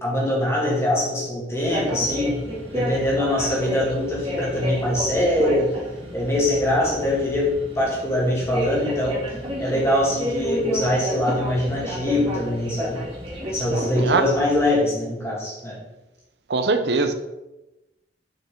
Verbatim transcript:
abandonada, entre aspas, com o tempo, assim, dependendo da nossa vida adulta, fica também mais séria, é meio sem graça, até eu diria, particularmente falando, então é legal, assim, de usar esse lado imaginativo também, sabe? São as leituras mais leves, né, no caso, né? Com certeza.